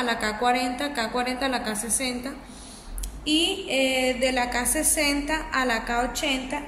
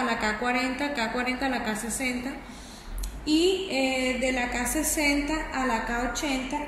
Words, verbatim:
la K cuarenta, K cuarenta a la K sesenta, y eh, de la K sesenta a la K ochenta